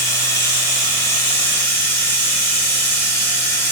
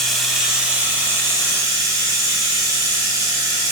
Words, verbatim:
(no speech)